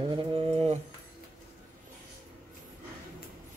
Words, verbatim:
Oh.